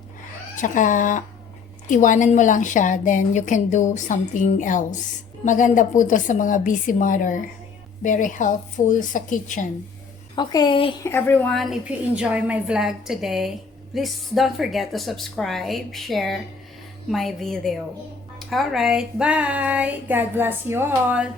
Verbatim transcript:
Tsaka, iwanan mo lang siya, then you can do something else. Maganda po to sa mga busy mother. Very helpful sa kitchen. Okay, everyone, if you enjoy my vlog today, please don't forget to subscribe, share my video. Alright, bye! God bless you all!